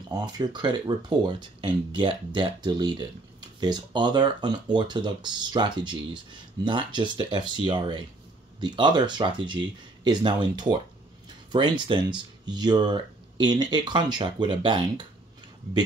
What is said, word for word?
off your credit report and get debt deleted. There's other unorthodox strategies, not just the F C R A. The other strategy is now in tort. For instance, you're in a contract with a bank